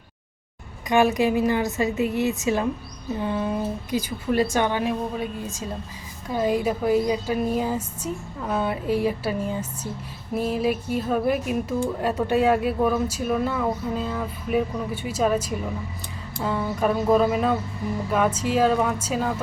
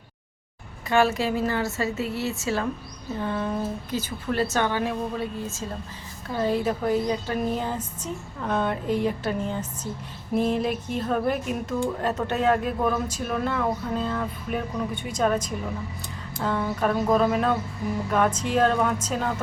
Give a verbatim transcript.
কালকে আমি নার্সারিতে গিয়েছিলাম, কিছু ফুলের চারা নেব বলে গিয়েছিলাম। এই দেখো এই একটা নিয়ে আসছি আর এই একটা নিয়ে আসছি। নিয়ে এলে কী হবে, কিন্তু এতটাই আগে গরম ছিল না, ওখানে আর ফুলের কোনো কিছুই চারা ছিল না, কারণ গরমে না গাছই আর বাঁচছে না।